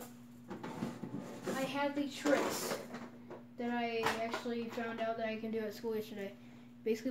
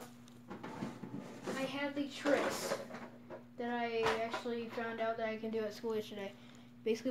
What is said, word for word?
I had the tricks that I actually found out that I can do at school yesterday. Basically,